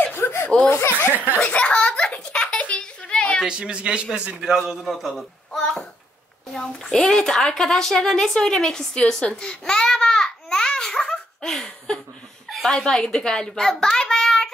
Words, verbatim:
Of. Bize odun geldi şuraya. Ateşimiz geçmesin, biraz odun atalım. Oh. Evet, arkadaşlarına ne söylemek istiyorsun? Merhaba. Ne? Bay baydı galiba. Bay bay.